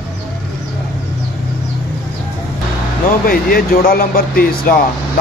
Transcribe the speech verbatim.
No भाई ये जोड़ा नंबर तीसरा।